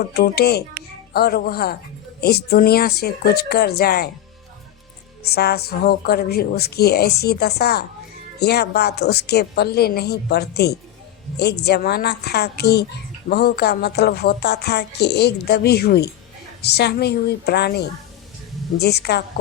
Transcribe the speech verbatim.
टूटे और वह इस दुनिया से कुछ कर जाए। सास होकर भी उसकी ऐसी दशा, यह बात उसके पल्ले नहीं पड़ती। एक ज़माना था कि बहू का मतलब होता था कि एक दबी हुई सहमी हुई प्राणी जिसका